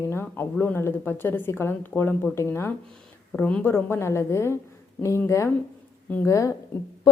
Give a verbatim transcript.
அவ்வளோ நல்லது. பச்சரிசி கலந்து கோலம் போட்டிங்கன்னா ரொம்ப ரொம்ப நல்லது. நீங்கள் இங்கே இப்போ